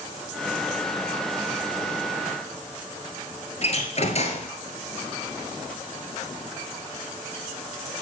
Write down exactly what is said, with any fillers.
(no speech)